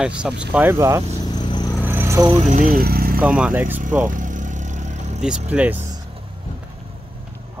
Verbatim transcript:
My subscribers told me to come and explore this place.